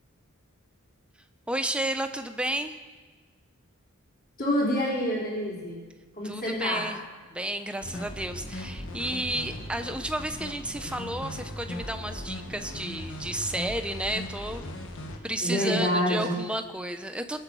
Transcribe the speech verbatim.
Oi, Sheila, tudo bem? Tudo, e aí, Annelise? Como que Tudo você bem, tá? bem, graças a Deus. E a j- última vez que a gente se falou, você ficou de me dar umas dicas de, de série, né? Eu tô precisando de Verdade. alguma coisa. Eu tô